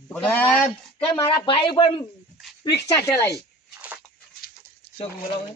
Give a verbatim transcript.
કે મારા ભાઈ પણ રિક્ષા ચલાવી શું બોલાવે